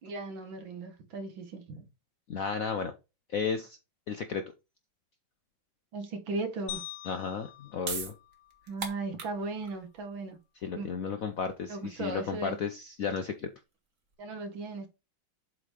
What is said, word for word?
Ya no me rindo, está difícil. Nada, nada, bueno. Es El Secreto. El secreto. Ajá, obvio. Ay, está bueno, está bueno. Si lo Mm, tienes, no lo Me compartes. Y si gustó lo ese. compartes, ya no es secreto. Ya no lo tienes.